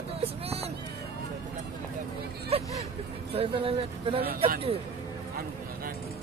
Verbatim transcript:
Ismin. Saya pernah pernah lihat tu.